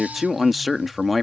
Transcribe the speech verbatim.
They're too uncertain for my